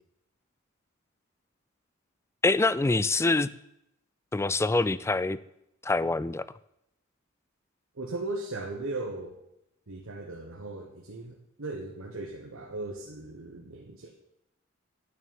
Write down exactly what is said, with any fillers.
哎，那你是什么时候离开台湾的啊？我差不多小六离开的，然后已经那也蛮久以前了吧，二十年前。